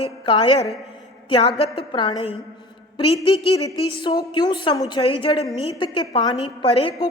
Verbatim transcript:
कायर त्यागत प्राणई, प्रीति की रीति सो क्यों समुझई, जड़ मीत के पानी परे को